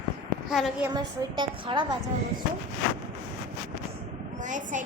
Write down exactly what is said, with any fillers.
কারণ কি আমার শরীরটা খারাপ আছে অবশ্য মায়ের সাইড